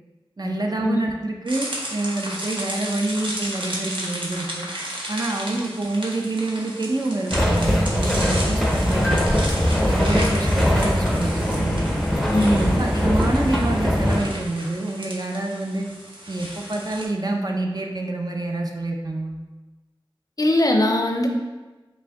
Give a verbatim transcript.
நல்லதாவும் நடந்திருக்கு. எங்களுக்கு வேற வழியும் போய் நெறைய பேருக்கு இருந்திருக்கு. ஆனா, அவங்க இப்போ உங்க வீட்லயே வந்து பெரியவங்க இருக்காங்க. என்ன பண்றது? நெறைய சோஷியல் மீடியா யூஸ் பண்ணிட்டுருக்காங்க. ம். இப்ப அந்த மாணவ நேரத்த செலவழிக்கும்போது, உங்கள யாராவது வந்து, "நீ எப்ப பார்த்தாலும் இதான் பண்ணிட்டே இருக்கேங்கிற" மாரி யாராவது சொல்லியிருக்காங்களா? இல்ல நான் வந்து